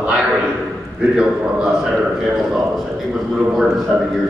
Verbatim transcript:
Library. Video from uh, Senator Campbell's office. I think it was a little more than seven years